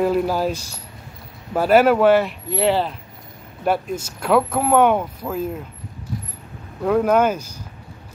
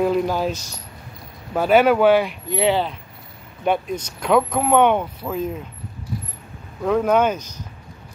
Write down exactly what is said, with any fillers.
Really nice. But anyway, yeah, that is Kokomo for you. Really nice.